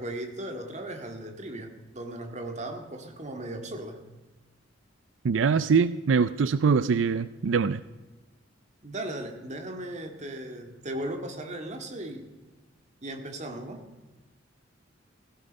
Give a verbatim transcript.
jueguito de la otra vez, al de trivia, donde nos preguntábamos cosas como medio absurdas. Ya, sí, me gustó ese juego, así que démosle. Dale, dale, déjame, te, te vuelvo a pasar el enlace y, y empezamos, ¿no?